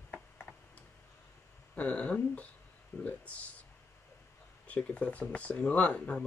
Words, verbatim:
And let's check if that's on the same line.